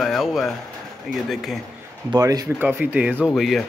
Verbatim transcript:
आया हुआ है। ये देखें बारिश भी काफ़ी तेज़ हो गई है।